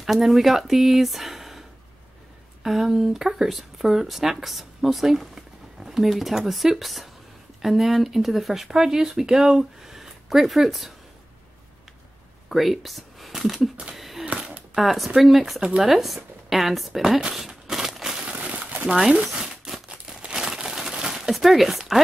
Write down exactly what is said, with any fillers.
And then we got these um, crackers for snacks, mostly. Maybe to have with soups. And then into the fresh produce we go. Grapefruits. Grapes. uh, spring mix of lettuce and spinach. Limes. Asparagus. I